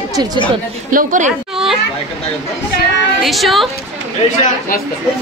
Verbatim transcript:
चिरचिर कर लवकर ये इशू